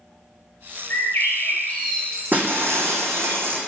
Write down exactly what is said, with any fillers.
(no speech)